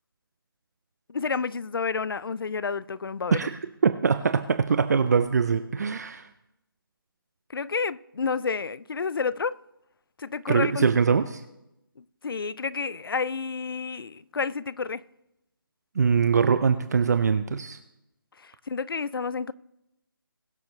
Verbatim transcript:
Sería muy chistoso ver a una- un señor adulto con un babero. La verdad es que sí. Creo que, no sé, ¿quieres hacer otro? ¿Se te ocurre Creo que si alguno? alcanzamos. Sí, creo que hay... ¿Cuál se te ocurre? Mm, gorro antipensamientos. Siento que hoy estamos en...